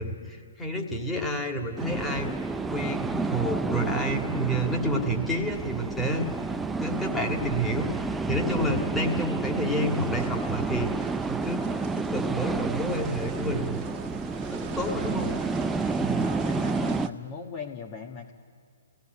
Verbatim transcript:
hay nói chuyện với ai rồi mình thấy ai quen thuộc rồi ai nói chung là thiện chí á, thì mình sẽ kết, kết bạn để tìm hiểu. Thì nói chung là đang trong một khoảng thời gian học đại học mà thì cứ cần mở rộng mối quan hệ của mình tốt mà đúng không? Mình muốn quen nhiều bạn mà